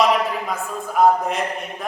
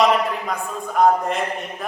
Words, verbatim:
Voluntary muscles are there in the